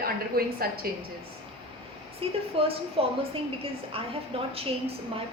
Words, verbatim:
undergoing such changes? See, the first and foremost thing, because I have not changed my